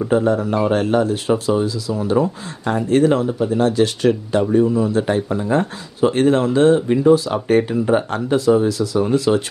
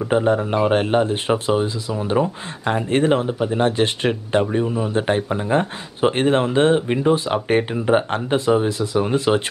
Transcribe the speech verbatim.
ட்விட்டரில் ரன் ஆகிற எல்லா லிஸ்ட் ஆஃப் சர்வீசஸும் வந்துடும். அண்ட் இதில் வந்து பார்த்தீங்கன்னா ஜஸ்ட் டபிள்யூன்னு வந்து டைப் பண்ணுங்கள். ஸோ இதில் வந்து விண்டோஸ் அப்டேட்டுன்ற அந்த சர்வீசஸை வந்து சர்ச்